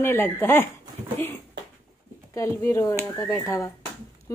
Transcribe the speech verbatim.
नहीं लगता है। कल भी रो रहा था बैठा हुआ।